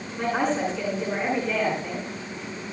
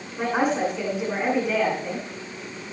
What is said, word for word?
My eyesight's getting dimmer every day, I think.